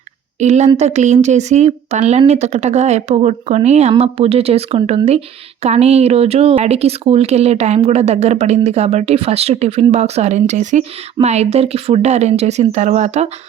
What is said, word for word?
ఇల్లంతా క్లీన్ చేసి పనులన్నీ తకటగా అయిపోగొట్టుకొని అమ్మ పూజ చేసుకుంటుంది. కానీ ఈరోజు డాడీకి స్కూల్కి వెళ్ళే టైం కూడా దగ్గర పడింది కాబట్టి ఫస్ట్ టిఫిన్ బాక్స్ అరేంజ్ చేసి మా ఇద్దరికి ఫుడ్ అరేంజ్ చేసిన తర్వాత